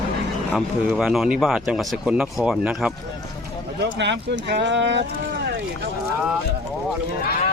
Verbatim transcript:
อำเภอวานอนนิวาสจังหวัดสกลนครนะครับยกน้ำขึ้นครับ